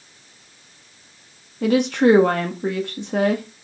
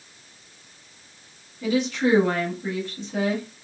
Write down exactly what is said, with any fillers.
"It is true I am grieved to say.